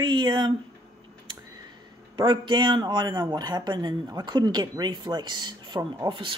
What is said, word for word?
He um, broke down. I don't know what happened, and I couldn't get Reflex from Office